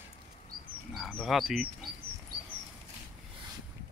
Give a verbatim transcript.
Nou, daar gaat hij.